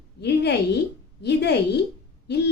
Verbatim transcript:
இழை இதை